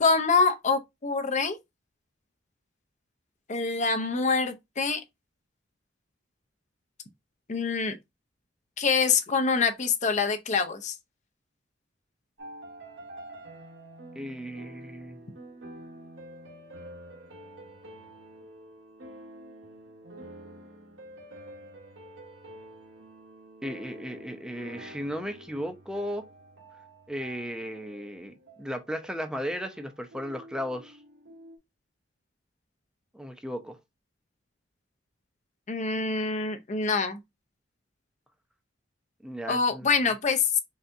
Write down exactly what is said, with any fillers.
¿Cómo ocurre la muerte mm, que es con una pistola de clavos? Eh, eh, eh, eh, eh, eh, si no me equivoco, eh, la aplastan las maderas y los perforan los clavos. ¿O me equivoco? Mm, no. Ya. O bueno, pues